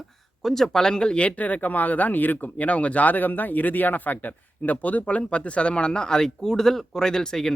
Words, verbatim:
கொஞ்சம் பலன்கள் ஏற்ற இறக்கமாக தான் இருக்கும். ஏன்னா உங்கள் ஜாதகம் தான் இறுதியான ஃபேக்டர். இந்த பொது பலன் பத்து சதமானம் தான், அதை கூடுதல் குறைதல் செய்கின்ற